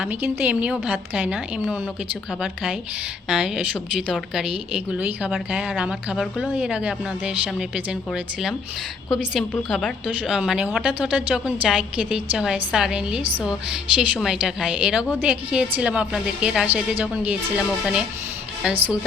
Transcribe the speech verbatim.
আমি কিন্তু এমনিও ভাত খাই না, এমনি অন্য কিছু খাবার খাই, সবজি তরকারি এগুলোই খাবার খাই। আর আমার খাবারগুলো এর আগে আপনাদের সামনে প্রেজেন্ট করেছিলাম, খুবই সিম্পল খাবার। তো মানে হঠাৎ হঠাৎ যখন যাই খেতে ইচ্ছা হয় সাডেনলি, সো সেই সময়টা খাই। এর আগেও দেখিয়েছিলাম আপনাদেরকে, রাজশাহীতে যখন গিয়েছিলাম ওখানে সুলতান